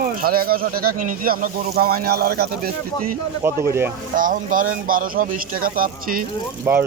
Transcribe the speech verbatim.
সাড়ে এগারোশো টাকা কিনেছি আমরা গরু খাওয়াইনি আলার কাছে বেচতেছি কত করে এখন ধরেন বারোশো বিশ টাকা চাচ্ছি।